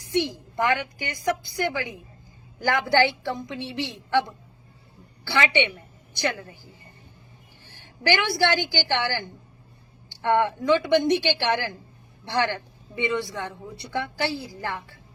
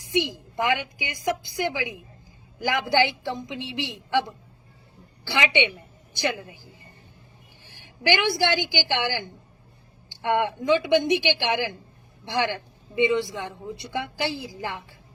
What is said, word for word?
सी, भारत के सबसे बड़ी लाभदायक कंपनी भी अब घाटे में चल रही है। बेरोजगारी के कारण, नोटबंदी के कारण भारत बेरोजगार हो चुका, कई लाख